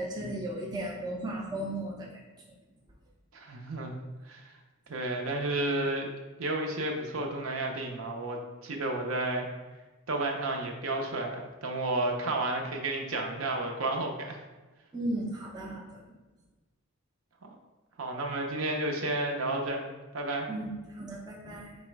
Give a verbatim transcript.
真的有一点文化荒漠的感觉。对，但是也有一些不错的东南亚电影嘛。我记得我在豆瓣上也标出来了，等我看完了可以跟你讲一下我的观后感。嗯，好的好的。好，好，那么今天就先聊到这儿，拜拜。嗯，好的，拜拜。